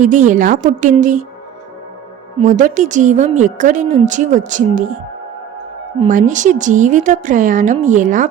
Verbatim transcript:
ఇది ఎలా పుట్టింది? మొదటి జీవం ఎక్కడి నుంచి వచ్చింది? మనిషి జీవిత ప్రయాణం ఎలా